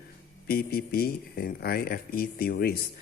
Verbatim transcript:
P P P and I F E theories.